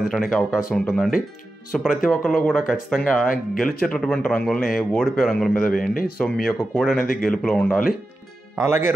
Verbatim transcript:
అందించడానికి అవకాశం ఉంటుందండి. సో ప్రతి ఒక్కళ్ళు కూడా ఖచ్చితంగా గెలిచేటటువంటి రంగుల్ని ఓడిపోయే రంగుల మీద వేయండి. సో మీ యొక్క కోడ్ అనేది గెలుపులో ఉండాలి. అలాగే